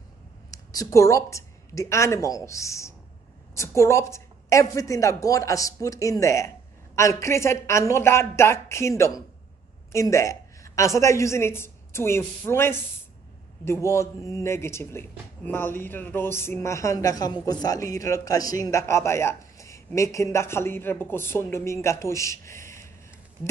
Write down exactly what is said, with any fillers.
to corrupt the animals, to corrupt everything that God has put in there, and created another dark kingdom in there, and started using it to influence the world negatively.